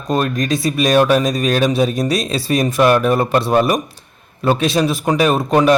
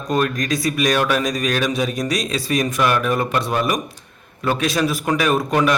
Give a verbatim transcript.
DTCP layout అనేది వేయడం జరిగింది ఎస్వి ఇన్ఫ్రా డెవలపర్స్ వాళ్ళు. లొకేషన్ చూసుకుంటే ఉర్కొండ